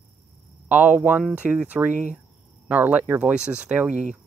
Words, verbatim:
All one, two, three, nor let your voices fail ye.